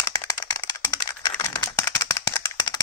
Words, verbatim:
(no speech)